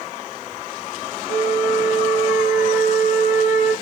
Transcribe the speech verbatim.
(no speech)